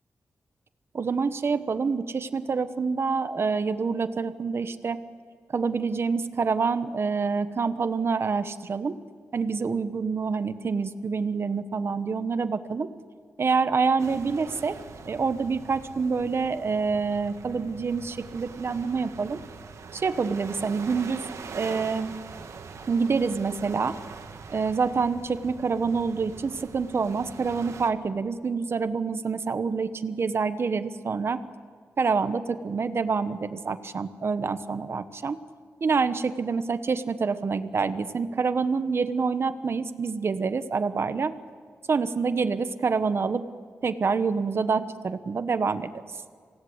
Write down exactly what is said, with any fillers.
O zaman şey yapalım, bu Çeşme tarafında, eee, ya da Urla tarafında, işte, kalabileceğimiz karavan, eee, kamp alanı araştıralım. Hani, bize uygun mu, hani, temiz, güvenilir mi falan diye onlara bakalım. Eğer ayarlayabilirsek, eee, orada birkaç gün, böyle, eee, kalabileceğimiz şekilde planlama yapalım. Şey yapabiliriz, hani, gündüz, emm, gideriz mesela. Eee, zaten çekme karavan olduğu için sıkıntı olmaz. Karavanı park ederiz. Gündüz arabamızla mesela Urla içini gezer geliriz. Sonra karavanda takılmaya devam ederiz akşam, öğleden sonra ve akşam. Yine aynı şekilde mesela Çeşme tarafına gider geliriz. Hani karavanın yerini oynatmayız. Biz gezeriz arabayla. Sonrasında geliriz karavanı alıp tekrar yolumuza Datça tarafında devam ederiz.